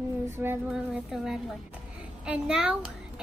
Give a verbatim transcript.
This red one with the red one. And now